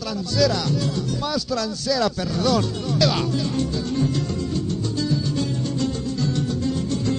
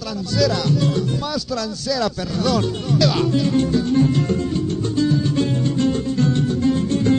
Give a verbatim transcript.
Transera, más transera, perdón.